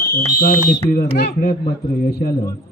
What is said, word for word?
ओंकार मित्रीला रोखण्यात मात्र यश आलं.